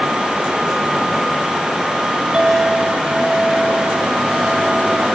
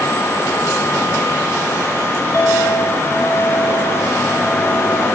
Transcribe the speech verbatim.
(no speech)